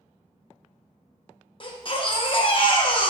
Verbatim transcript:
(no speech)